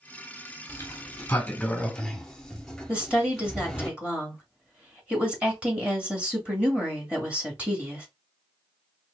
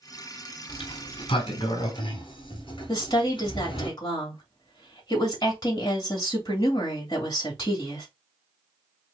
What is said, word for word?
Pocket door opening. The study does not take long. It was acting as a supernumerary that was so tedious.